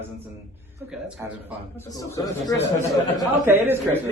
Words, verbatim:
And okay, that's having fun. That's cool. So it's Christmas. Okay, it is Christmas.